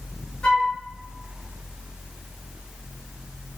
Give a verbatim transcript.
(no speech)